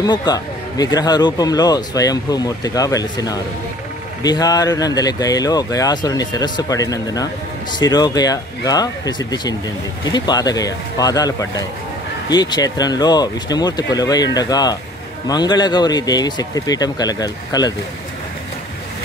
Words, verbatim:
త్రిముఖ విగ్రహ రూపంలో స్వయంభూమూర్తిగా వెలిసినారు. బీహారు నందలి గయలో గయాసురుని శిరస్సు పడినందున శిరోగయగా ప్రసిద్ధి చెందింది. ఇది పాదగయ, పాదాలు పడ్డాయి. ఈ క్షేత్రంలో విష్ణుమూర్తి కొలువై ఉండగా మంగళగౌరీ దేవి శక్తిపీఠం కలగ కలదు.